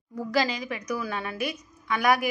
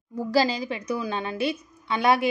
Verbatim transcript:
ముగ్గు అనేది పెడుతూ ఉన్నానండి. అలాగే